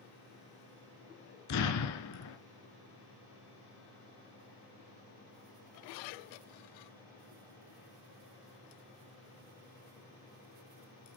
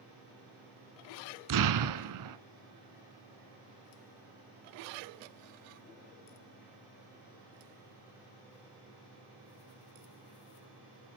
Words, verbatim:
(no speech)